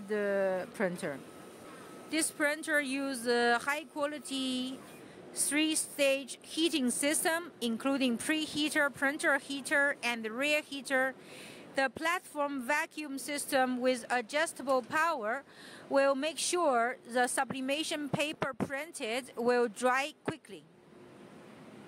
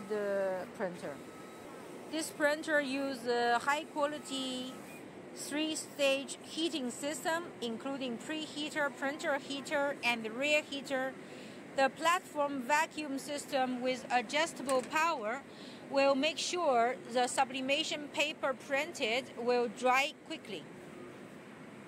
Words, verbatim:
the printer. This printer uses a high-quality three-stage heating system, including preheater, printer heater, and rear heater. The platform vacuum system with adjustable power will make sure the sublimation paper printed will dry quickly.